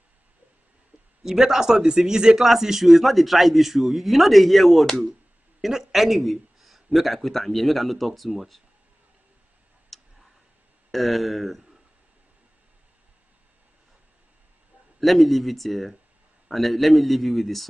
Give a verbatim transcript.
You better stop this. If it's a class issue, it's not the tribe issue. You, you know they hear what do. You know, anyway, make I quit and make I not talk too much. Uh, let me leave it here, and uh, let me leave you with this.